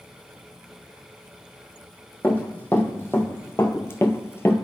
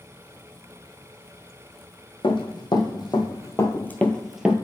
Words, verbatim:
(no speech)